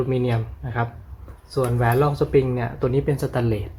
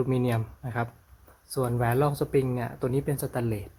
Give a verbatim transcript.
อลูมิเนียมนะครับส่วนแหวนรองสปริงเนี่ยตัวนี้เป็นสแตนเลส